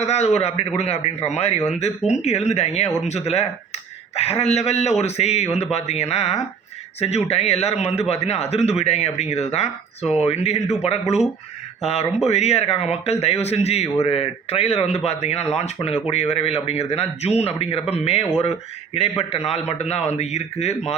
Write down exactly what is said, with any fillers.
ஏதாவது ஒரு அப்டேட் கொடுங்க அப்படின்ற மாதிரி வந்து பொங்கி எழுந்துட்டாங்க ஒரு நிமிஷத்தில். வேறு லெவலில் ஒரு செய்கை வந்து பார்த்திங்கன்னா செஞ்சு விட்டாங்க. எல்லோரும் வந்து பார்த்திங்கன்னா அதிர்ந்து போயிட்டாங்க அப்படிங்கிறது தான். ஸோ இந்தியன் டூ படக்குழு ரொம்ப வெறியாக இருக்காங்க. மக்கள் தயவு செஞ்சு ஒரு ட்ரெய்லர் வந்து பார்த்திங்கன்னா லான்ச் பண்ணுங்க கூடிய விரைவில் அப்படிங்கிறது. ஏன்னா ஜூன் அப்படிங்கிறப்ப மே ஒரு இடைப்பட்ட நாள் மட்டும்தான் வந்து இருக்குது.